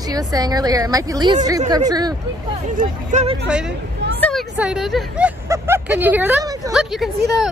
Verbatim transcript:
She was saying earlier, it might be Lee's dream come true. So excited. So excited. Can you hear them? Look, you can see the